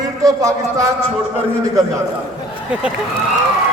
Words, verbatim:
तो पाकिस्तान छोड़कर ही निकल जाता है।